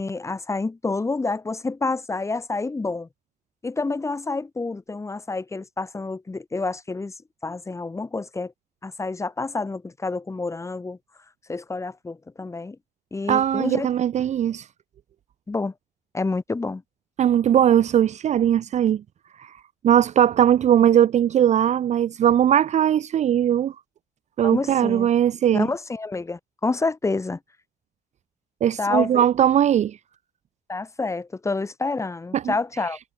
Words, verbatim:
açaí em todo lugar que você passar, e açaí bom. E também tem o açaí puro, tem um açaí que eles passam, eu acho que eles fazem alguma coisa que é açaí já passado no liquidificador com morango, você escolhe a fruta também. E Ah, aqui usa... também tem isso. Bom, é muito bom. É muito bom, eu sou viciada em açaí. Nosso papo tá muito bom, mas eu tenho que ir lá, mas vamos marcar isso aí, viu? Eu Vamos quero sim, conhecer. vamos sim, amiga, com certeza. Esse São João, Salve, tamo aí. tá certo, tô esperando. Tchau, tchau.